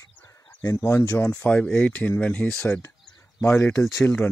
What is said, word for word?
in First John five eighteen when he said, "My little children,